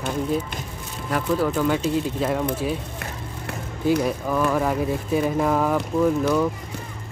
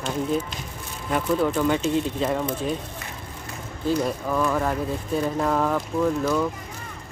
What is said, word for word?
आएंगे यहाँ खुद ऑटोमेटिक ही दिख जाएगा मुझे, ठीक है। और आगे देखते रहना आप लोग।